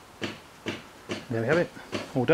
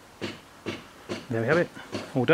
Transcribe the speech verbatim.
There we have it, all done.